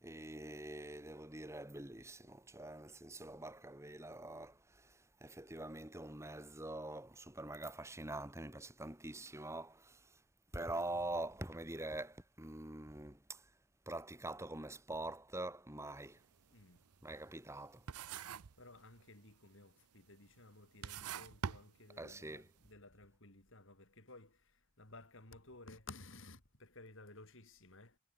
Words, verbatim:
e devo dire è bellissimo, cioè nel senso la barca a vela è effettivamente un mezzo super mega affascinante, mi piace tantissimo, però come dire, mh, praticato come sport mai, mm. mai capitato. Però anche lì come ospite diciamo ti rendi conto anche eh sì. della tranquillità, no? Perché poi la barca a motore, per carità velocissima, eh?